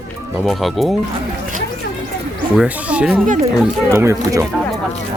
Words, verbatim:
넘어가고 오야씨 실은 너무 예쁘죠?